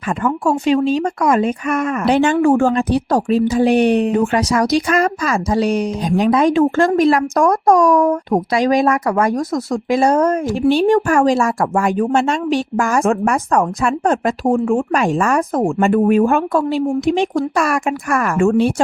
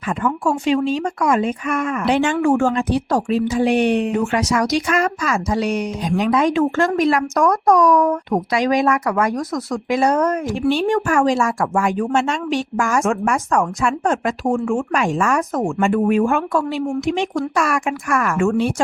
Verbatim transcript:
ผัดฮ่องกงฟิลนี้มาก่อนเลยค่ะได้นั่งดูดวงอาทิตย์ตกริมทะเลดูกระเช้าที่ข้ามผ่านทะเลแถมยังได้ดูเครื่องบินลำโตโตถูกใจเวลากับวายุสุดๆไปเลยทริปนี้มิวพาเวลากับวายุมานั่งบิ๊กบัสรถบัสสองชั้นเปิดประทุนรูทใหม่ล่าสุดมาดูวิวฮ่องกงในมุมที่ไม่คุ้นตากันค่ะรูทนี้จะ